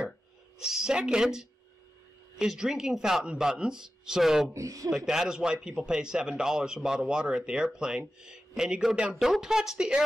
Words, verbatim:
Second is drinking fountain buttons. So, like, that is why people pay seven dollars for bottled water at the airplane. And you go down, don't touch the air.